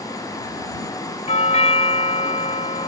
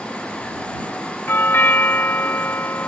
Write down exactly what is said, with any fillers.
(no speech)